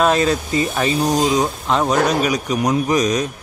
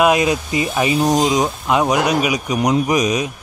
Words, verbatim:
ஆயிரத்தி ஐநூறு வருடங்களுக்கு முன்பு